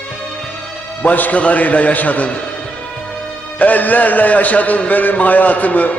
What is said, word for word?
Başkalarıyla yaşadın, ellerle yaşadın benim hayatımı.